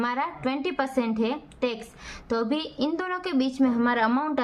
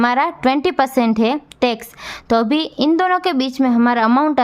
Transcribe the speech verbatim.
हमारा twenty percent है tax. तो अभी इन दोनों के बीच में हमारा अमाउंट